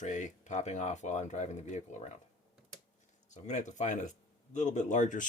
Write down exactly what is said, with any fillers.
tray popping off while I'm driving the vehicle around. So I'm going to have to find a little bit larger